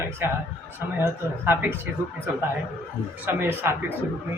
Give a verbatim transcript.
समय तो सापेक्ष रूप में चलता है, समय सापेक्ष रूप में